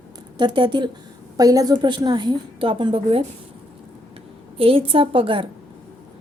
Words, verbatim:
तर त्यातील पहिला जो प्रश्न आहे तो आपण बघूयात. एचा पगार